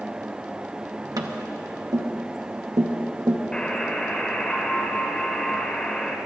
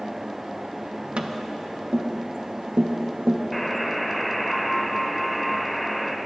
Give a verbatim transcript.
(no speech)